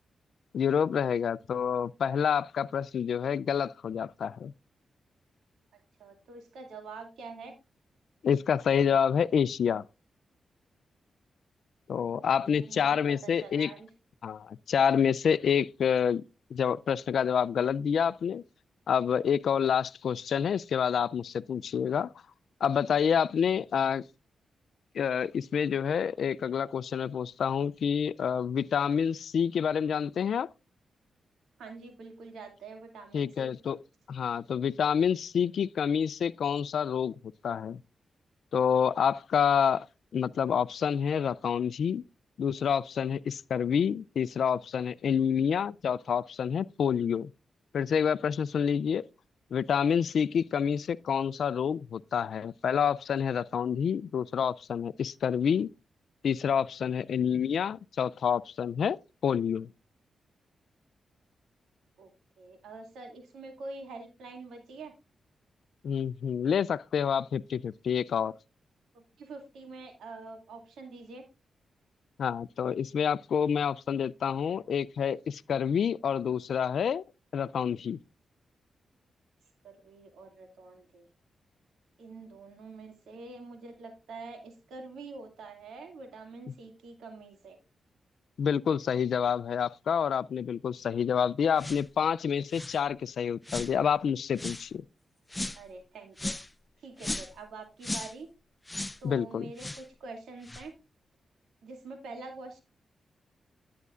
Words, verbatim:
Europe रहेगा तो पहला आपका प्रश्न जो है गलत हो जाता है। अच्छा, तो इसका जवाब क्या है? इसका सही जवाब है एशिया। तो आपने ये चार नहीं में पता से चला एक, आज। हाँ चार में से एक अ, जवाब, प्रश्न का जवाब गलत दिया आपने। अब एक और लास्ट क्वेश्चन है, इसके बाद आप मुझसे पूछिएगा। अब बताइए आपने अ, अ, इसमें जो है एक अगला क्वेश्चन मैं पूछता हूँ कि अ, विटामिन सी के बारे में जानते हैं आप? हाँ जी, बिल्कुल जाते हैं विटामिन ठीक सी। है तो, हाँ तो विटामिन सी की कमी से कौन सा रोग होता है? तो आपका मतलब ऑप्शन है रतौंधी, दूसरा ऑप्शन है स्कर्वी, तीसरा ऑप्शन है एनीमिया, चौथा ऑप्शन है पोलियो। फिर से एक बार प्रश्न सुन लीजिए। विटामिन सी की कमी से कौन सा रोग होता है? पहला ऑप्शन है रतौंधी, दूसरा ऑप्शन है स्कर्वी, तीसरा ऑप्शन है एनीमिया, चौथा ऑप्शन है पोलियो। ओके, अ, सर इसमें कोई हेल्पलाइन बची है? हम्म हम्म, ले सकते हो आप फिफ्टी फिफ्टी एक और। फिफ्टी फिफ्टी में ऑप्शन दीजिए। हाँ तो इसमें आपको मैं ऑप्शन देता हूँ, एक है स्कर्वी और दूसरा है रतौंधी। स्कर्वी और रतौंधी, इन दोनों में से मुझे लगता है स्कर्वी होता है विटामिन सी की कमी से। बिल्कुल सही जवाब है आपका, और आपने बिल्कुल सही जवाब दिया। आपने पांच में से चार के सही उत्तर दिए। अब आप मुझसे पूछिए। अरे थैंक यू। ठीक है सर, अब आपकी बारी। तो बिल्कुल। मेरे कुछ क्वेश्चंस हैं जिसमें पहला क्वेश्चन